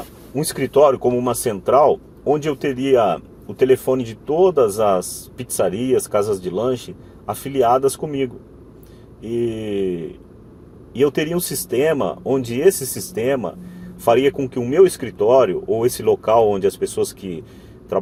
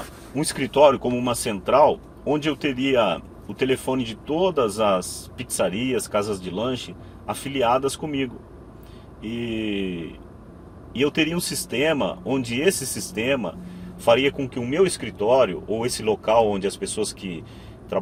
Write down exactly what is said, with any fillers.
um escritório como uma central, onde eu teria o telefone de todas as pizzarias, casas de lanche afiliadas comigo. E, e eu teria um sistema onde esse sistema faria com que o meu escritório, ou esse local onde as pessoas que